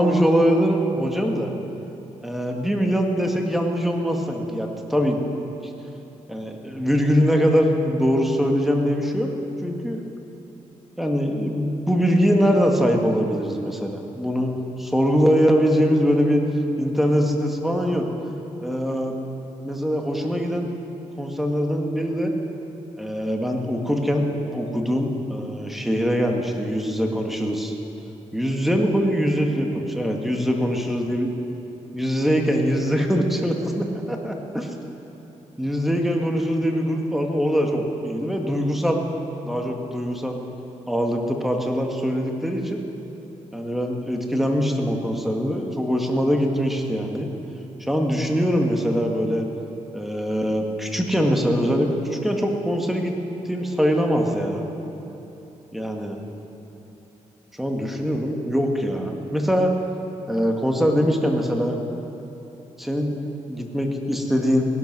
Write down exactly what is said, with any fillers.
almış olabilir hocam da e, bir milyon desek yanlış olmaz sanki. Ya, tabii yani virgülüne kadar doğru söyleyeceğim diye bir şey yok. Çünkü yani bu bilgiye nereden sahip olabiliriz mesela? Bunu sorgulayabileceğimiz böyle bir internet sitesi falan yok. Ee, mesela hoşuma giden konserlerden biri de e, ben okurken okuduğum e, şehire gelmişti. Yüz yüze konuşuruz. Yüz yüze mi konuşuruz? Yüz yüze konuşuruz. Evet, yüz yüze konuşuruz diye bir... Yüz yüzeyken yüz yüze konuşuruz. Yüz yüzeyken konuşuruz diye bir grup vardı. O da çok iyiydi ve duygusal, daha çok duygusal ağırlıklı parçalar söyledikleri için yani ben etkilenmiştim o konserde. Çok hoşuma da gitmişti yani. Şu an düşünüyorum mesela böyle e, küçükken mesela özellikle küçükken çok konsere gittiğim sayılamaz yani. Yani şu an düşünüyorum. Yok ya. Mesela e, konser demişken mesela senin gitmek istediğin